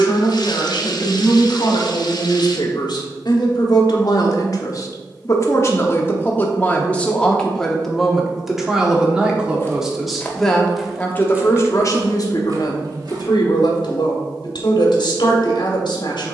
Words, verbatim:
Colonel Parrish had been duly chronicled in newspapers, and had provoked a mild interest. But fortunately, the public mind was so occupied at the moment with the trial of a nightclub hostess that, after the first rush of newspaper men, the three were left alone, and Toda to start the atom smasher